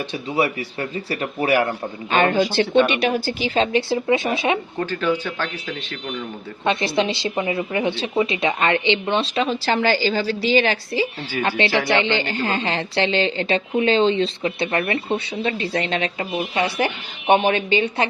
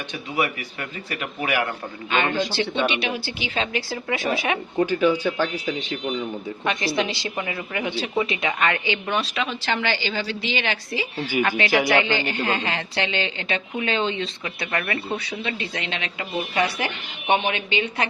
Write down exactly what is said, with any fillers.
হচ্ছে Dubai piece fabrics, এটা পরে আরাম পাবেন। আর হচ্ছে কোটিটা হচ্ছে কি ফেব্রিক্সের উপরে সমস্যা? কোটিটা হচ্ছে পাকিস্তানি শিফনের মধ্যে, পাকিস্তানি শিফনের উপরে হচ্ছে কোটিটা। আর এই ব্রোঞ্জটা হচ্ছে আমরা এভাবে দিয়ে রাখছি, আপনি এটা চাইলে হ্যাঁ হ্যাঁ চাইলে এটা খুলেও ইউজ করতে পারবেন। খুব সুন্দর ডিজাইনার একটা বোরখা আছে, কোমরে বেল্ট থাকে।